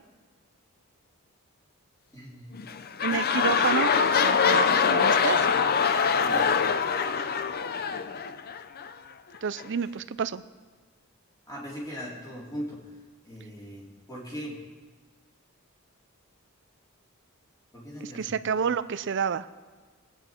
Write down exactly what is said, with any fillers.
¿Me equivoco, no? Entonces, dime, pues, ¿qué pasó? Ah, pensé que era todo junto. Eh, ¿Por qué? ¿Por qué es que se acabó lo que se daba.